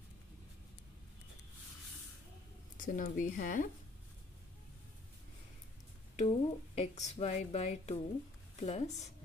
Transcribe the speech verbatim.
So now we have two x y by two plus